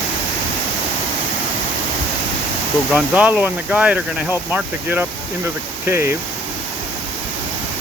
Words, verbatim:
So Gonzalo and the guide are going to help Mark to get up into the cave.